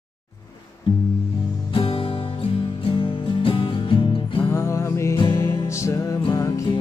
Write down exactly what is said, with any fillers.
Amin semakin